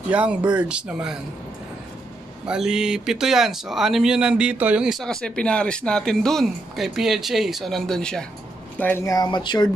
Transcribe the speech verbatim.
young birds naman. Bali, pito yan. So, anim yun nandito. Yung isa kasi pinaris natin dun kay P H A. So, nandun siya. Dahil nga matured